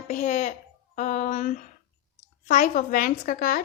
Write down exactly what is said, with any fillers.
पे है five of wands का कार्ड,